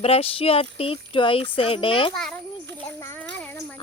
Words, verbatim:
Brush your teeth twice A day.